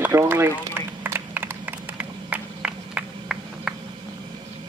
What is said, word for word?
strongly.